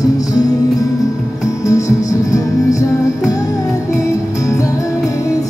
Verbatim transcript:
星星，你像是风下的雨，在一起。